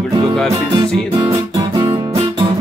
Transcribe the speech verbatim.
por jogar piscina.